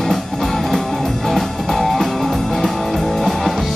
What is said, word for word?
(no speech)